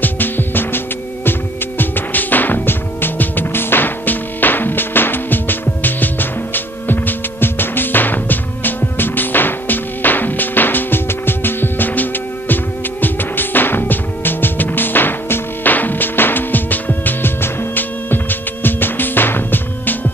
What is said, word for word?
(no speech)